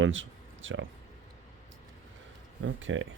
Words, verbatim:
Ciao. Okay.